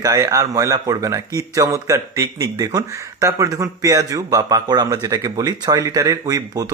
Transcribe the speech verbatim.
গায়ে আর ময়লা পড়বে না। কি চমৎকার টেকনিক দেখুন। তারপর দেখুন পেঁয়াজু বা পাকড় আমরা যেটাকে বলি, ছয় লিটারের ওই বোতল